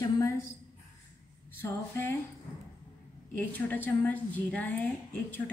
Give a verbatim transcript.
चम्मच सौंफ है, एक छोटा चम्मच जीरा है, एक छोटा